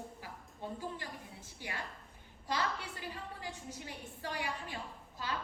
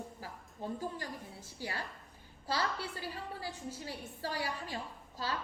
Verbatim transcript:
막 원동력이 되는 시기야. 과학기술이 학문의 중심에 있어야 하며 과학